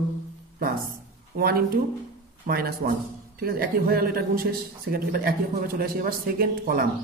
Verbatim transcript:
Plus one into minus one, ঠিক আছে, একই হয়ে গেল, এটা গুণ শেষ। সেকেন্ড এবার একই রকমভাবে চলে আসি এবার সেকেন্ড কলাম।